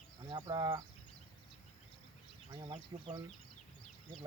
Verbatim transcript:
અને આપણા અહીંયા માઇક્યુ પણ એક